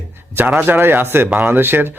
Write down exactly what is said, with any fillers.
যারা যারাই আছে বাংলাদেশের